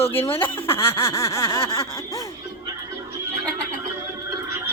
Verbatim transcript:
Tugin mo na.